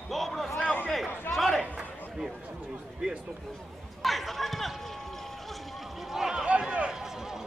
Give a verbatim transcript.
Dobro, sve okej. Šare! Dvije, sto posto.